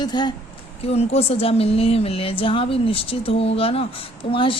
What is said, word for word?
है कि उनको सज़ा मिलनी ही मिलनी है। जहाँ भी निश्चित होगा ना तो वहाँ